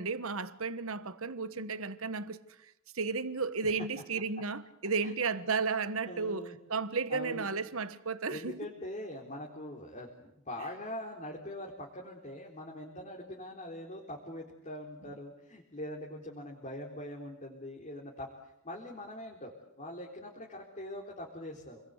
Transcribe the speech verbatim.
అండి. మా హస్బెండ్ నా పక్కన కూర్చుంటే గనక నాకు స్టీరింగ్ ఇదేంటి స్టీరింగా? ఇదేంటి అద్దాలా? ఆ! అన్నట్టు కంప్లీట్‌గా నేను అవును. నాలెడ్జ్ మర్చిపోతాను. ఎందుకంటే మనకు ఆహ్, బాగా నడిపేవారు పక్కనుంటే మనం ఎంత నడిపినా అదేదో తప్పు వెతుకుతా ఉంటారు. లేదంటే కొంచెం మనకు భయం భయం ఉంటుంది. ఏదైనా తప్ మళ్ళీ మనమేంటో వాళ్ళెక్కినప్పుడే కరెక్ట్ ఏదో ఒక తప్పు చేస్తాం.